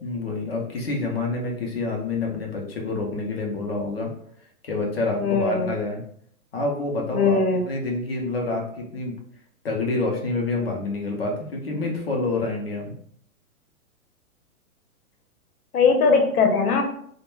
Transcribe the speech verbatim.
हम्म, वही अब किसी जमाने में किसी आदमी ने अपने बच्चे को रोकने के लिए बोला होगा कि बच्चा रात को बाहर ना हम्म। जाए। आप वो बताओ, आप हम्म। कितने दिन की मतलब रात की इतनी तगड़ी रोशनी में भी हम बाहर नहीं निकल पाते क्योंकि मिथ फॉलो हो रहा है इंडिया में। वही तो दिक्कत है ना।